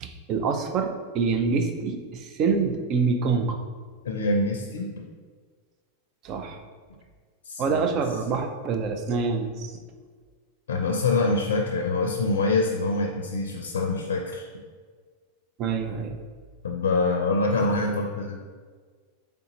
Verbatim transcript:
الاصفر، اليانجستي، السند، الميكونغ. صح. هو ده اشهر بحر في الاثنين يعني. ايوه ايوه. طب آه، أقول لك أنا حاجة كمان.